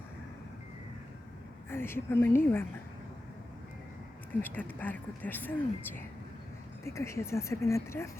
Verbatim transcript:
Ale się pomyliłam. Już tak w parku też są ludzie. Tylko siedzą sobie na trawce.